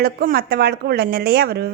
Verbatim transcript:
மற்ற வாழ்க்கை உள்ள நிலையை அவர்